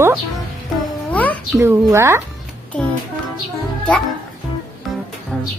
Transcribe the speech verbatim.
dua, tiga,